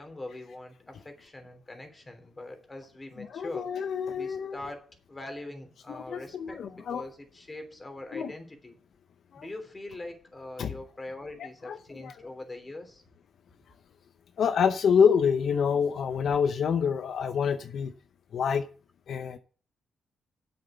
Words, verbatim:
younger, we want affection and connection, but as we mature, we start valuing uh, respect because it shapes our identity. Do you feel like uh, your priorities have changed over the years? Uh, absolutely. You know, uh, when I was younger, uh, I wanted to be liked and